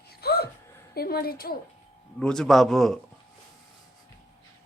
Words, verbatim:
내 말해줘. 로즈바브.